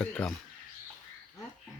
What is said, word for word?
গ্রাম।